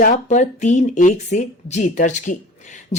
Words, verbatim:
पंजाब पर तीन एक से जीत दर्ज की।